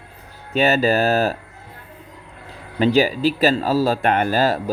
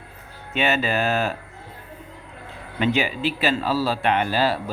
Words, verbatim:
tiada menjadikan Allah Ta'ala